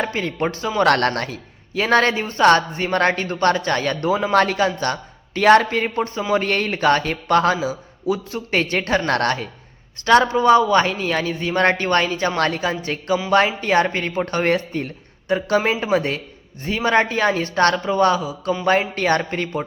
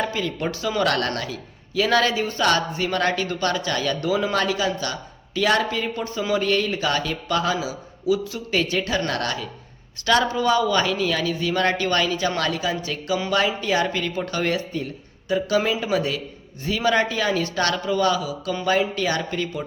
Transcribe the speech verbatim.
T report समोर आला नाही। येणाऱ्या दिवसात झी मराठी दुपारच्या या दोन मालिकांचा टी आर पी रिपोर्ट समोर येईल का हे पाहणं उत्सुकतेचे ठरणार आहे। स्टार प्रवाह वाहिनी आणि झी मराठी वाहिनीच्या मालिकांचे combine T R P report हवे असतील तर कमेंटमध्ये झी मराठी आणि स्टार प्रवाह combine T R P report